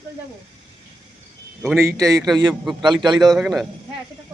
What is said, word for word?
ওখানে ইটটা একটা ইয়ে টালি টালি দেওয়া থাকে না? হ্যাঁ সেটা